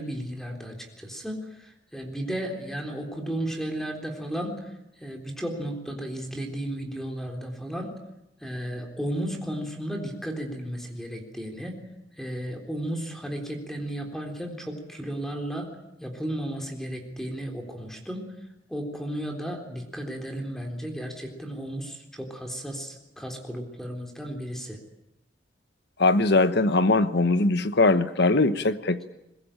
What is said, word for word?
bilgilerde açıkçası. Bir de yani okuduğum şeylerde falan birçok noktada izlediğim videolarda falan omuz konusunda dikkat edilmesi gerektiğini, omuz hareketlerini yaparken çok kilolarla yapılmaması gerektiğini okumuştum. O konuya da dikkat edelim bence. Gerçekten omuz çok hassas kas gruplarımızdan birisi. Abi zaten aman omuzu düşük ağırlıklarla yüksek tek